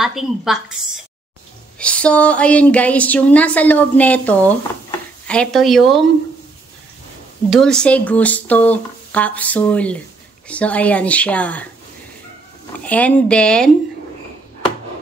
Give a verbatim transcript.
ating box. So, ayun guys, yung nasa loob nito, ito yung Dulce Gusto capsule. So, ayan siya. And then,